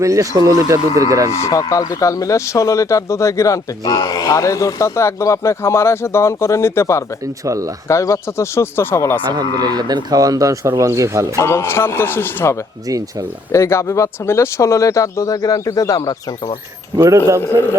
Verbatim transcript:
মিলে ষোলো লিটার দুধের গ্যারান্টি, সকাল বিকাল মিলে ষোলো লিটার দুধের গ্যারান্টি। আর এই দুধটা তো একদম আপনি খামারে এসে দহন করে নিতে পারবে ইনশাআল্লাহ। গাভী বাচ্চা তো সুস্থ সবল আছে আলহামদুলিল্লাহ, দেন খাওয়ান দাওয়ান সর্বাঙ্গে ভালো এবং শান্তশিষ্ট হবে জি ইনশাআল্লাহ। এই গাভী বাচ্চা মিলে ষোলো লিটার দুধের গ্যারান্টিতে দাম রাখছেন কেমন?